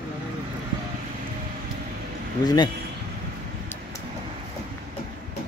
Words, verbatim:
বুঝলে।